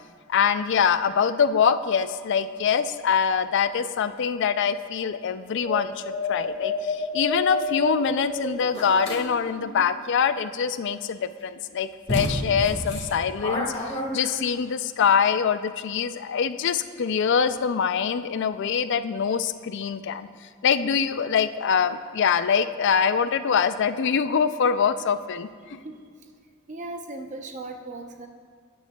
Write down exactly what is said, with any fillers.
And yeah, about the walk, yes, like yes, uh, that is something that I feel everyone should try. Like even a few minutes in the garden or in the backyard, it just makes a difference. Like fresh air, some silence, just seeing the sky or the trees, it just clears the mind in a way that no screen can. Like do you like um yeah, like uh, I wanted to ask that, do you go for walks often? Yeah, simple short walks